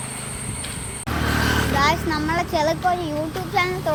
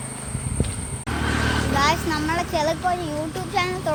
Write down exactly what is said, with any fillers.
guys, നമ്മളെ ചെലക്കൊരു YouTube channel